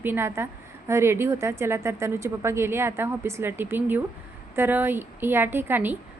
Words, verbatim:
Tiffin आता ready होता. चला तर तनूचे पप्पा गेले आता ऑफिसला टिफिन घेऊ. तर या ठिकाणी